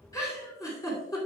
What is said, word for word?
(no speech)